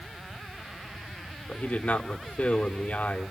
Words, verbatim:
But he did not look Phil in the eye.